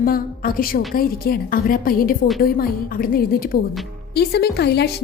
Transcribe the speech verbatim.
അമ്മ ആകെ ഷോക്കായിരിക്കുകയാണ്. അവർ ആ പയ്യന്റെ ഫോട്ടോയുമായി അവിടെ നിന്ന് എഴുന്നേറ്റ് പോകുന്നു. ഈ സമയം കൈലാഷ്